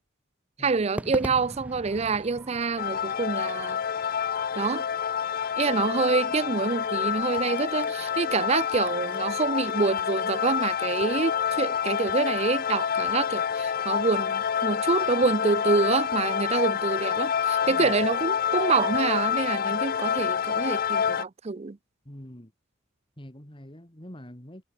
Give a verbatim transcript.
Hai đứa đó yêu nhau xong sau đấy là yêu xa rồi cuối cùng là đó, ý là nó hơi tiếc nuối một tí, nó hơi day dứt á. Thì cảm giác kiểu nó không bị buồn dồn dập á, mà cái chuyện cái tiểu thuyết này ấy, đọc cảm giác kiểu nó buồn một chút, nó buồn từ từ á, mà người ta dùng từ đẹp á. Cái quyển đấy nó cũng cũng mỏng hà, nên là nếu như có thể cậu có thể tìm để đọc thử. Ừm, nghe cũng hay á. Nếu mà mấy